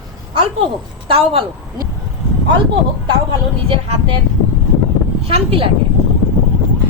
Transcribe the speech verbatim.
অল্প হোক তাও ভালো, অল্প হোক তাও ভালো, নিজের হাতের শান্তি লাগে।